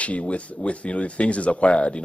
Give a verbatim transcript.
with with you know the things he's acquired. You know.